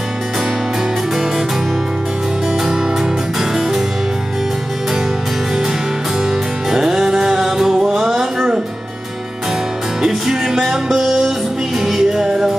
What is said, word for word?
And I'm wondering if she remembers me at all.